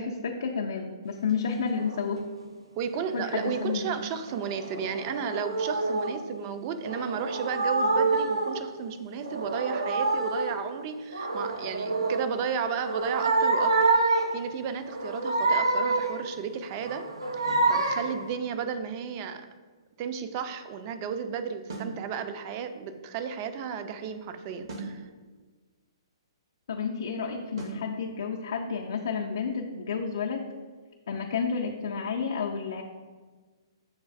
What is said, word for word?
في السكة كمان، بس مش إحنا اللي نسوّفه ويكون لا لا والحديث ويكون ش- المهم. شخص مناسب. يعني انا لو شخص مناسب موجود، انما ما اروحش بقى اتجوز بدري ويكون شخص مش مناسب واضيع حياتي واضيع عمري مع يعني كده بضيع بقى بضيع اكتر واكتر. لان في بنات اختياراتها خاطئه بصراحه في حوار شريك الحياه ده، فبتخلي الدنيا بدل ما هي تمشي صح وانها اتجوزت بدري وتستمتع بقى بالحياه، بتخلي حياتها جحيم حرفيا. طب انتي ايه رأيك في ان حد يتجوز حد، يعني مثلا بنت تتجوز ولد مكانته الاجتماعية او ال-